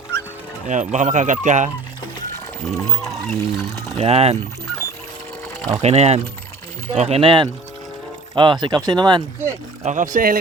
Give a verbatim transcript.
Yan, baka makagat ka ha. Mm, mm, yan. Okay na yan. Okay na yan. Oh, si Kapsi naman. Oh, Kapsi.